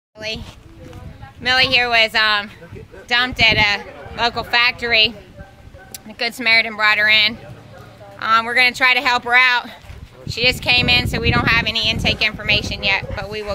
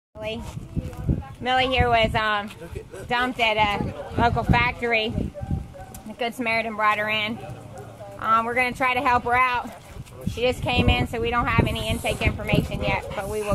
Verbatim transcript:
Millie. Millie here was um, dumped at a local factory. The Good Samaritan brought her in. Um, we're going to try to help her out. She just came in, so we don't have any intake information yet, but we will.